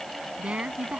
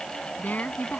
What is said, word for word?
There he's a